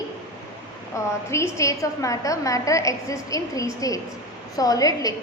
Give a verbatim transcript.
uh, three states of matter. Matter exists in three states: solid, liquid